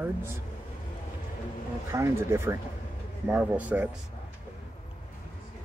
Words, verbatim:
cards. All kinds of different Marvel sets.